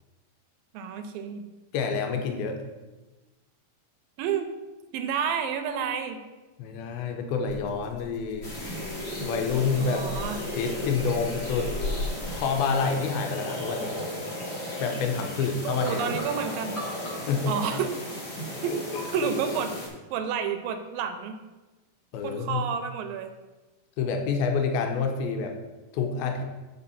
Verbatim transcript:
อ๋อโอเคแก่แล้วไม่กินเยอะอืมกินได้ไม่เป็นไรไม่ได้เป็นกรดไหลย้อนเลยวัยรุ่นแบอ๋บฟิตอซินโดรมสุดคอบาไหล่ที่หายไปแล้วนะทุกวันนี้แบบเป็นผังผืดเข้ามาแทนตอนนี้ก็เหมือนกันอ๋อหนูก็ปวดปวดไหล่ปวดหลังเปวดคอออไปหมดเลยคือแบบพี่ใช้บริการนวดฟรีแบบทุกอาทิตย์